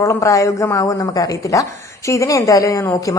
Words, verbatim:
എത്രത്തോളം പ്രായോഗികമാകുമെന്ന് നമുക്കറിയത്തില്ല. പക്ഷെ ഇതിനെ എന്തായാലും ഞാൻ നോക്കി